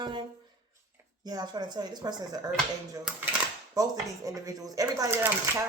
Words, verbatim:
Yeah, I try to tell you, this person is an earth angel. Both of these individuals, everybody that I'm